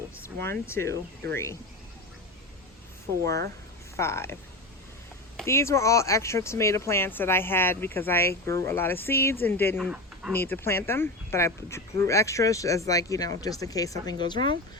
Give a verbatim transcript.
One, two, three, four, five. These were all extra tomato plants that I had because I grew a lot of seeds and didn't need to plant them, but I grew extras as like, you know, just in case something goes wrong.